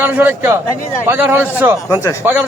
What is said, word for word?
আঠারোশো টাকা পাকা আঠারোশো পঞ্চাশ পাকা